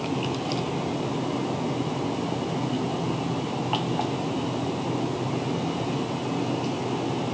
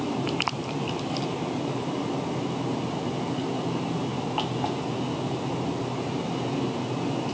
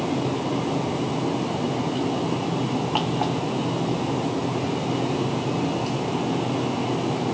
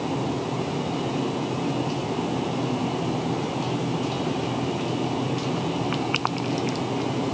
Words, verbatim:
(no speech)